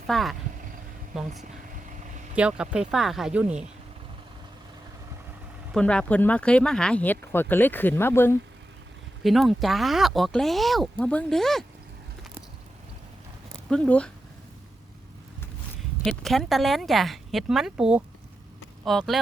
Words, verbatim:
ฟ้ามองเกี่ยวกับไฟฟ้าค่ะอยู่นี่เพิ่นว่าเพิ่นมาเคยมาหาเห็ดข่อยก็เลยขึ้นมาเบิ่งพี่น้องจ้าออกแล้วมาเบิ่งเด้อเบิ่งดูเห็ดแคนตาแลนจ้ะเห็ดมันปูออกแล้ว